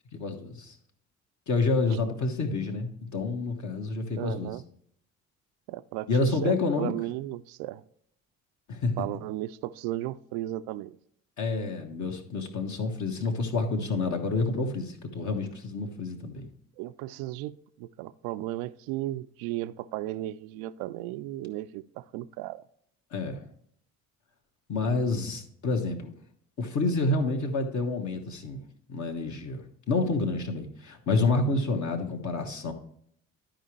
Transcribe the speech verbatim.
Fiquei com as duas. Que aí já, já dá pra fazer cerveja, né? Então, no caso, já fiquei com as duas. Aham. É, pra E ti elas são bem serve, pra econômicas. mim não serve. Falando nisso, tô precisando de um freezer também. É, meus, meus planos são freezer. Se não fosse o ar-condicionado agora, eu ia comprar o freezer, que eu tô realmente precisando de um freezer também. Eu preciso de tudo, cara. O problema é que dinheiro pra pagar energia também, energia tá ficando cara. É. Mas, por exemplo, o freezer realmente ele vai ter um aumento assim na energia. Não tão grande também, mas um ar-condicionado em comparação.